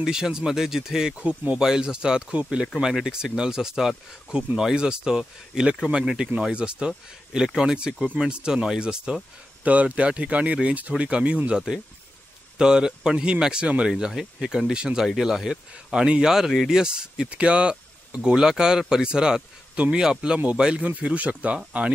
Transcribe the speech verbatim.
कंडिशन्समध्ये जिथे खूप मोबाईल्स असतात, खूप इलेक्ट्रोमॅग्नेटिक सिग्नल्स असतात, खूप नॉईज असतं, इलेक्ट्रोमॅग्नेटिक नॉईज असतं, इलेक्ट्रॉनिक्स इक्विपमेंट्सचं नॉईज असतं, तर त्या ठिकाणी रेंज थोडी कमी होऊन जाते. तर पण ही मॅक्सिमम रेंज आहे. हे कंडिशन्स आयडियल आहेत. आणि या रेडियस इतक्या गोलाकार परिसरात तुम्ही आपला मोबाईल घेऊन फिरू शकता आणि